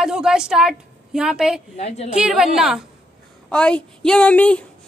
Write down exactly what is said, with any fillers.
होगा स्टार्ट यहाँ पे खीर बनना। और ये मम्मी